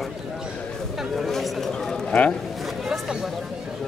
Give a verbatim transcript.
ها؟